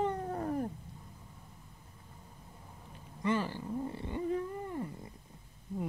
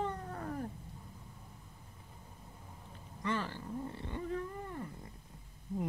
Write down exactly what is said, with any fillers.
Ah.